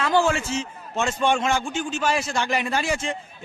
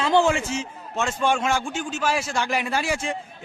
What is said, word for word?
আমও বলেছি, পরস্পর ঘোড়া গুটি গুটি পায়ে এসে দাগ লাইনে দাঁড়িয়েছে।